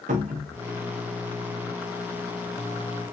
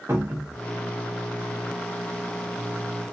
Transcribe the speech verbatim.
(no speech)